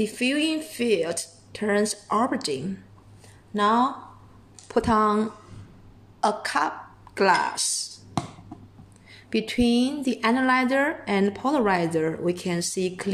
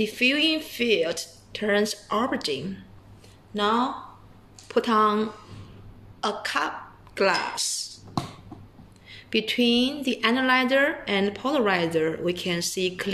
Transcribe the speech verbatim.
diffusing field turns origin. Now put on a cup glass. Between the analyzer and polarizer, we can see clearly